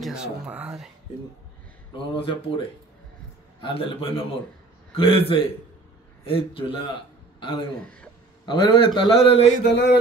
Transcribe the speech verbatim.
Ya su madre. No, no se apure. Ándale pues, mi amor. Cuídese. Es chulada. Ánimo. A ver, güey, taládrale ahí, taládrale.